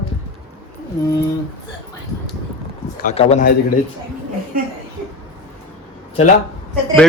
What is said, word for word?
काका पण आहे तिकडेच. चला